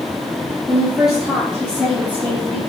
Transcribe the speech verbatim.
When we first talked, you said you would stay with me.